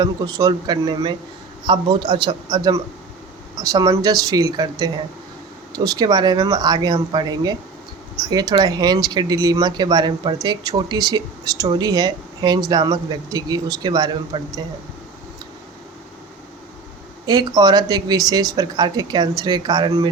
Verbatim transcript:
Problem को solve करने में आप बहुत अच्छा अदम असमंजस फील करते हैं, तो उसके बारे में आगे हम पढ़ेंगे। ये थोड़ा हेंज के डिलीमा के बारे में पढ़ते हैं। एक छोटी सी स्टोरी है हेंज नामक व्यक्ति की, उसके बारे में पढ़ते हैं। एक औरत एक विशेष प्रकार के कैंसर के कारण